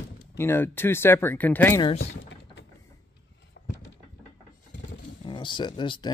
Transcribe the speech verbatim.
you know, two separate containers. I'll set this down.